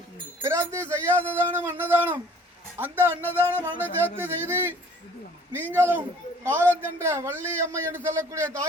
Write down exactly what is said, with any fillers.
பிறந்து செய்யாத தானம் அன்னதானம். அந்த அன்னதானம் அன்ன சேர்த்து செய்து நீங்களும் காலம் சென்ற வள்ளி அம்மை என்று சொல்லக்கூடிய தாய்